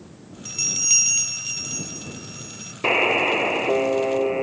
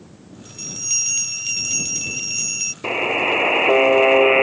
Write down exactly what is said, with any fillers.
(no speech)